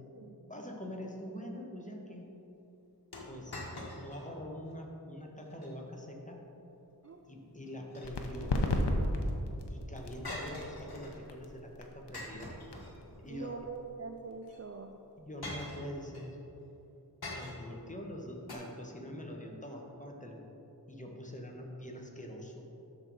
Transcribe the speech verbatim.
¿Vas a comer eso? Bueno, pues ya que, pues lo agarró una, una caja de vaca seca y, y la prendió y calientó los tacos de frijoles de la caja prendida. Y yo, no, eso. Yo no puede ser. Me volteó, los, los cocinó y me lo dio. Toma, cómetelo. Y yo pues era bien asqueroso.